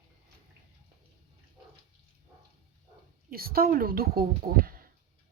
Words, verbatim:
І ставлю в духовку.